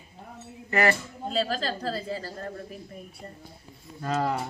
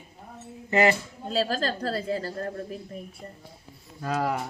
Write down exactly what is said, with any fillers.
હા એટલે પચાસ થરે જાય નકર આપણે બેન ભાઈ છે હા